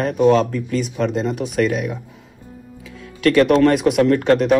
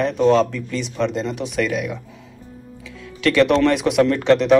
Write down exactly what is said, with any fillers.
है, तो आप भी प्लीज़ भर देना तो सही रहेगा। ठीक है, तो मैं इसको सबमिट कर देता हूँ।